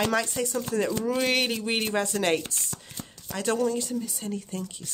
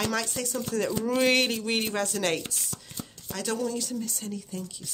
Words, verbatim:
I might say something that really, really resonates. I don't want you to miss anything, you